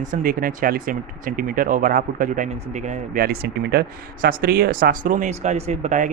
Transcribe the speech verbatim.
Dimension देख रहे हैं छियालीस सेंटीमीटर और बराह फुट का जो डायमेंशन देख रहे हैं बयालीस सेंटीमीटर। शास्त्रीय शास्त्रों में इसका जैसे बताया गया